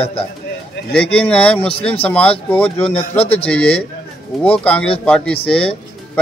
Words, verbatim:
रहता है। लेकिन मुस्लिम समाज को जो नेतृत्व चाहिए वो कांग्रेस पार्टी से